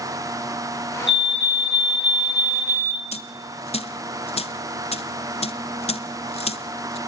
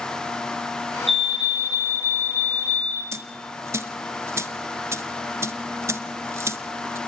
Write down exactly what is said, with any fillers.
(no speech)